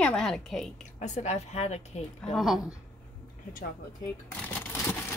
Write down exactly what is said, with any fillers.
I haven't had a cake. I said I've had a cake. Though. Oh. A chocolate cake.